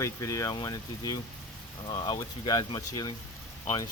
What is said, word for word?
Video I wanted to do. Uh, I wish you guys much healing on